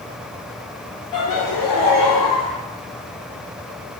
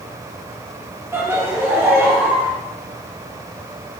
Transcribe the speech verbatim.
(no speech)